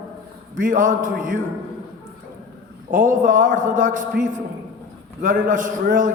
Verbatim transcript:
be unto you. All the Orthodox people that in Australia